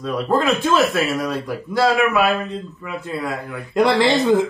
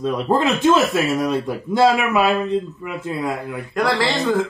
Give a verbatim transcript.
they're like, we're going to do a thing. And then they're like, no, never mind. We're not doing that. And you're like, and that maze was,